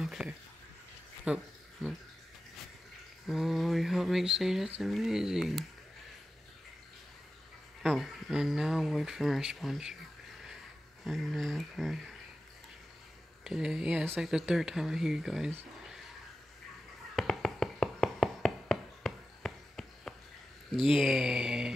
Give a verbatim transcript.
Okay. Oh. No. Oh, you helped me say that's amazing. Oh, and now word from our sponsor. And uh, for today, yeah, it's like the third time I hear you guys. Yeah.